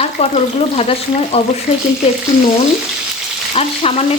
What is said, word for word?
আর পটলগুলো ভাজার সময় অবশ্যই কিন্তু একটু নুন আর সামান্য